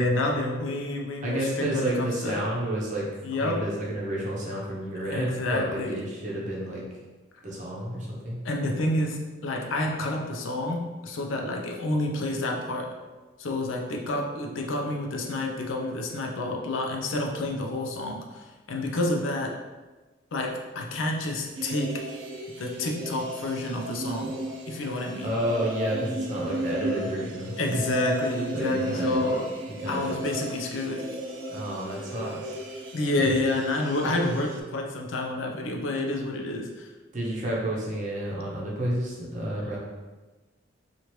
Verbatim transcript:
And now they're way, way I more guess strict 'cause, when it like, the comes to sound was, like, claimed Yep. as, like, an original sound from your end, but, like, Exactly. it should have been, like, the song or something? And the thing is, like, I had cut up the song so that, like, it only plays that part. So it was like, they got uh, they got me with the snipe, they got me with the snipe, blah, blah, blah, instead of playing the whole song. And because of that, like, I can't just take the TikTok version of the song, if you know what I mean. Oh, yeah, 'cause it's not, like, the edited version. Exactly, So you exactly. gotta So, you gotta I was just basically screwed. Oh, that sucks. Yeah, yeah, and I wo I had worked quite some time on that video, but it is what it is. Did you try posting it on other places, uh, ra